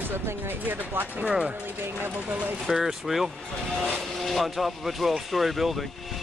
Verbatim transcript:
There's a thing right here to block me from really being able to like... Ferris wheel on top of a twelve story building.